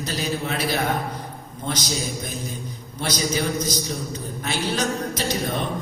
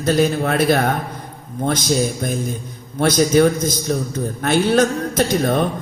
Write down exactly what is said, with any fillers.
అందలేని వాడిగా మోషే బయలుదేరి మోషే దేవుని దృష్టిలో ఉంటూ నా ఇల్లంతటిలో